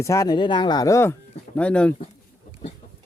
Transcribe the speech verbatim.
ชาติไหนได้นางหล่าเด้อน้อยหนึ่ง